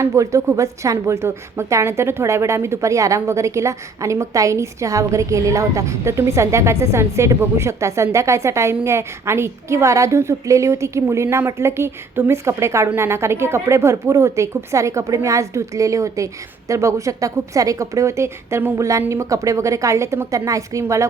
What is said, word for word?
छान बोलतो, खूपच छान बोलतो. मग त्यानंतर थोड्या वेळ आम्ही दुपारी आराम वगैरे केला आणि मग ताईंनी चहा वगैरे केलेला होता. तर तुम्ही संध्याकाळचं सनसेट बघू शकता. संध्याकाळचा टायमिंग आहे आणि इतकी वाराधून सुटलेली होती की मुलींना म्हटलं की तुम्हीच कपडे काढून आणा, कारण की कपडे भरपूर होते. खूप सारे कपडे मी आज धुतलेले होते. तर बघू शकता खूप सारे कपडे होते. तर मग मुलांनी मग कपडे वगैरे काढले. तर मग त्यांना आईस्क्रीमवाला